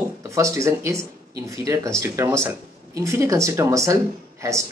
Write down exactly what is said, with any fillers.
The first reason is inferior constrictor muscle. Inferior constrictor muscle has